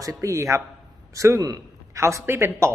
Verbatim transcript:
ซิตี้ครับซึ่ง Hull City เป็นต่อ